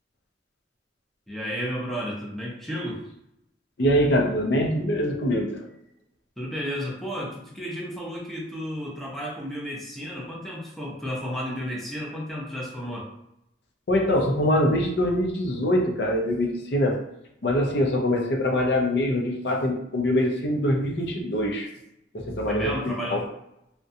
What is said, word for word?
E aí, meu brother, tudo bem contigo? E aí, cara, tudo bem? Tudo beleza comigo? Tudo beleza. Pô, tu, tu aquele dia me falou que tu trabalha com biomedicina. Quanto tempo tu, for- tu é formado em biomedicina? Quanto tempo tu já se formou? Ou então, sou formado desde dois mil e dezoito, cara, em biomedicina, mas assim, eu só comecei a trabalhar mesmo, de fato, em- com biomedicina em dois mil e vinte e dois. Comecei a É trabalhar no mesmo? Trabalha, hospital.